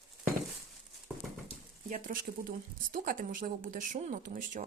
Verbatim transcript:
Я трошки буду стукати, можливо, буде шумно, тому що